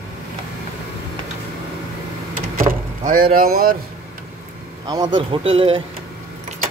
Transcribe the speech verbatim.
ভাইয়েরা আমার, আমাদের হোটেলে